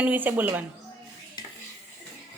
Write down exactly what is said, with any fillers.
વિશે બોલવાનું.